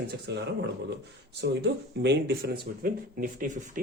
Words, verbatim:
Transaction ಮಾಡಬಹುದು. So ಇದು main difference between Nifty fifty